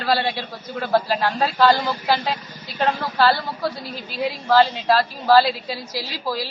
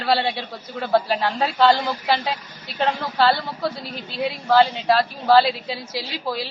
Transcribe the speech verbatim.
వాళ్ళ దగ్గరకు వచ్చి కూడా బతలండి. అందరి కాళ్ళు మొక్కుతుంటే ఇక్కడ నువ్వు కాళ్ళు మొక్కొద్దు, నీ బిహేవింగ్ బాగాలేదు, నీ టాకింగ్ బాగాలేదు, ఇక్కడ నుంచి వెళ్ళిపో.